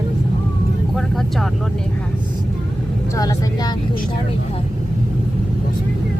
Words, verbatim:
คนเขาจอดรถนี่ค่ะจอดแล้วก็ย่างขึ้นได้เลยค่ะ